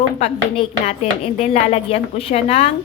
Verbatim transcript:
pag binake natin. And then lalagyan ko siya ng